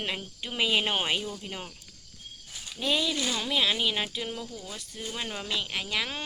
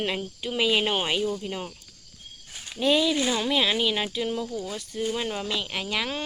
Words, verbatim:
นั่นจุ่มแม่ใหญ่หน่อยอยู่พี่น้องนี่พี่น้องแม่งอันนี้นะจนโมโหซื้อมันว่าแม่งอันยัง